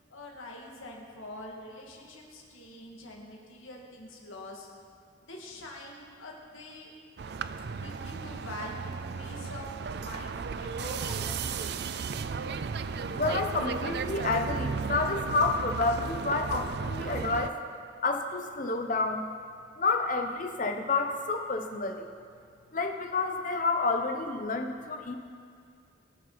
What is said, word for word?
A rise and fall, relationships change and material things lost. They shine, uh, they teach you to value peace of mind over Or where do like the Well, I places like other completely certain agree. That is how probably why astrology advises us to slow down. Not every setback so personally. Like because they have already learned through it.